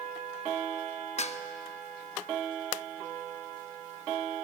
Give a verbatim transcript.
(no speech)